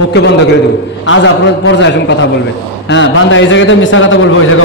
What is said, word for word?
মুখকে বন্ধ করে দেবো। আজ আপনার পর্যায়ে আসুন কথা বলবে, হ্যাঁ বান্দা এই জায়গাতে মিথ্যা কথা বলবো, ওই জায়গায়